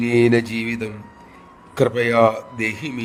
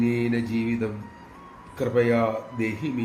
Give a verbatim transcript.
ജീവിതം കൃപയാ ദേഹി